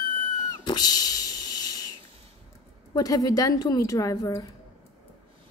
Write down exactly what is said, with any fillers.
What have you done to me, driver?